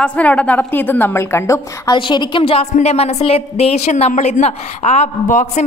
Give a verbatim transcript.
Jasmine അവിടെ നടത്തിയതും നമ്മൾ കണ്ടു. അത് ശരിക്കും ജാസ്മിന്റെ മനസ്സിലെ ദേഷ്യം നമ്മൾ ഇന്ന് ആ ബോക്സിംഗ്